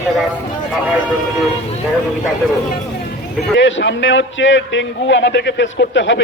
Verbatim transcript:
সামনে হচ্ছে ডেঙ্গু আমাদেরকে ফেস করতে হবে।